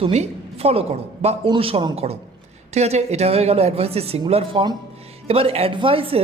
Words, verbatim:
তুমি ফলো করো বা অনুসরণ করো। ঠিক আছে, এটা হয়ে গেল অ্যাডভাইসের সিঙ্গুলার ফর্ম। এবার অ্যাডভাইসের